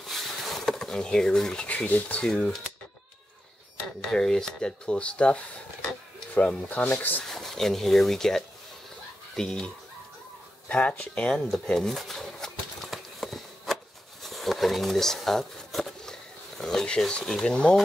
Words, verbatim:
And here we retreated to various Deadpool stuff from comics. And here we get the patch and the pin. Opening this up unleashes even more